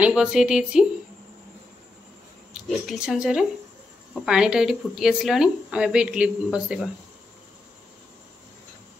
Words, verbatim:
पानी बसई देती इडली छांचर पानीटा ये फुटी आसला आम ए इडली बसैबा।